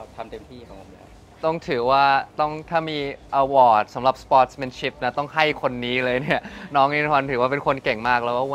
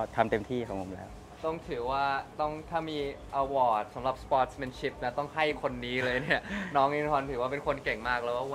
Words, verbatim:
ทำเต็มที่ของผมแล้วต้องถือว่าต้องถ้ามีอวอร์ดสำหรับ sportsmanship นะต้องให้คนนี้เลยเนี่ยน้องนิทรถือว่าเป็นคนเก่งมากแล้ว